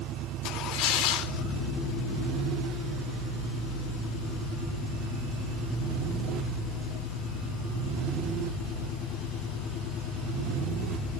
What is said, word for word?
(no speech)